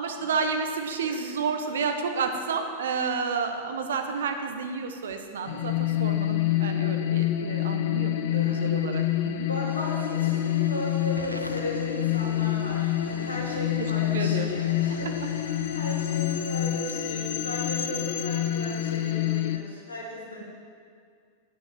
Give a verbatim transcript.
Başta daha yemesi bir şey zorsa veya çok açsam eee, ama zaten herkes de yiyorsa o esnada zaten sormanın ben öyle bir eee, anlamı yok eee, özel olarak. Ba bazı esprili bazıları sevdiği insanlar var. Hani her şeyi Teşekkür ederim. paylaşır. Her şeyi paylaşır. Ben de diyorsun herkes her şeyi yapabilir. Herkes de